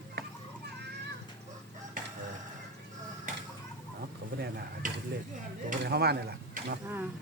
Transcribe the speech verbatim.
เขาไม่แน่นะอาจจะเป็นเลขตัวในห้องบ้านนี่แหละเนาะ